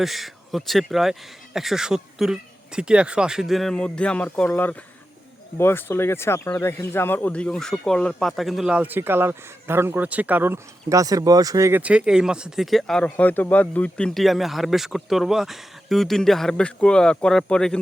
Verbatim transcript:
হচ্ছে প্রায় একশো সত্তর থেকে একশো আশি দিনের মধ্যে আমার করলার বয়স চলে গেছে। আপনারা দেখেন যে আমার অধিকাংশ করলার পাতা কিন্তু লালচে কালার ধারণ করেছে, কারণ গাছের বয়স হয়ে গেছে। এই মাসে থেকে আর হয়তো বা দুই তিনটি আমি হারভেস্ট করতে পারবো। দুই তিনটি হারভেস্ট করার পরে কিন্তু